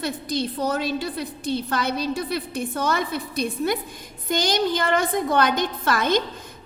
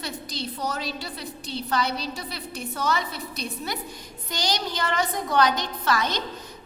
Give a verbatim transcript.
fifty, four into fifty, five into fifty. Solve fifties. Means same here also got it five.